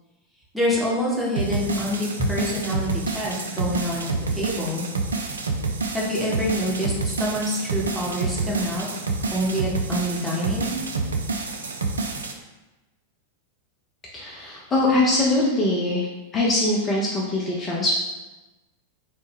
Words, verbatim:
There's also a hidden undeep personality test going on at the table. Have you ever noticed someone's true colors come out only at family dining? Oh, absolutely. I've seen friends completely transform